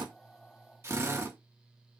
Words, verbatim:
(no speech)